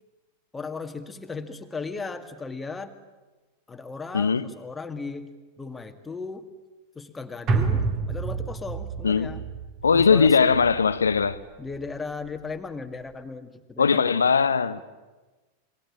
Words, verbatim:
orang-orang situ sekitar situ suka lihat, suka lihat ada orang, hmm. seseorang di rumah itu, terus suka gaduh, ada rumah itu kosong sebenarnya. Hmm. Oh itu di daerah mana tuh Mas kira-kira? Di daerah di Palembang ya, daerah kami. Oh di Palembang.